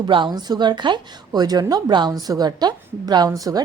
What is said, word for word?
brown sugar খাই, ওই জন্য ব্রাউন সুগারটা ব্রাউন সুগার